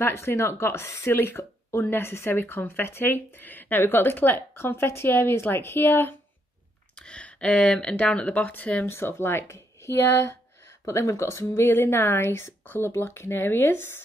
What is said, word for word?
I've actually not got silly unnecessary confetti. Now we've got little confetti areas like here, um, and down at the bottom sort of like here, but then we've got some really nice colour blocking areas.